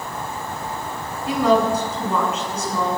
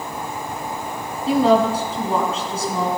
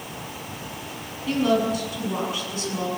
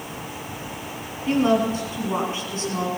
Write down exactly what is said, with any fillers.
He loved to watch the small